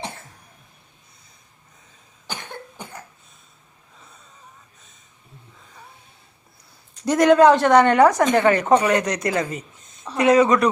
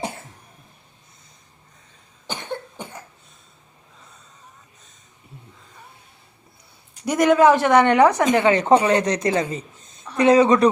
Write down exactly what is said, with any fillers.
दीदीला बी औषध आणायला संध्याकाळी खोकला येतोय तिला बी तिला बी गुटू